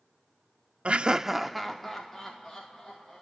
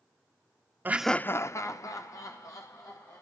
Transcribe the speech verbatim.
(no speech)